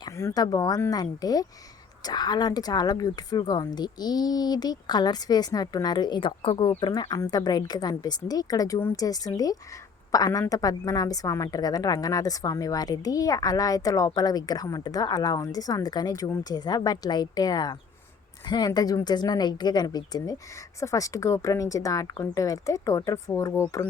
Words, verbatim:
ఎంత బాగుందంటే చాలా అంటే చాలా బ్యూటిఫుల్గా ఉంది. ఇది కలర్స్ వేసినట్టున్నారు. ఇది ఒక్క గోపురమే అంత బ్రైట్గా కనిపిస్తుంది. ఇక్కడ జూమ్ చేస్తుంది అనంత పద్మనాభ స్వామి అంటారు కదండి, రంగనాథ స్వామి వారిది. అలా అయితే లోపల విగ్రహం ఉంటుందో అలా ఉంది. సో అందుకని జూమ్ చేసా, బట్ లైట్ ఎంత జూమ్ చేసినా నెగిటివ్గా కనిపించింది. సో ఫస్ట్ గోపురం నుంచి దాటుకుంటూ వెళ్తే టోటల్ ఫోర్ గోపురం